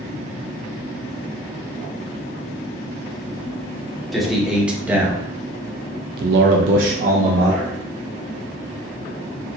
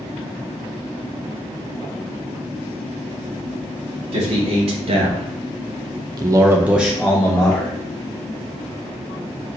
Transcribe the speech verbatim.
fifty-eight down. Laura Bush Alma Mater.